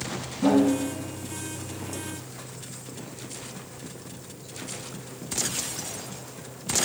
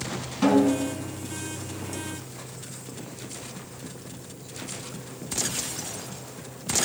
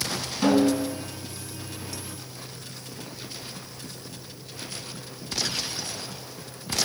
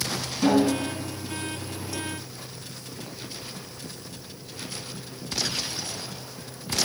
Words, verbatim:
(no speech)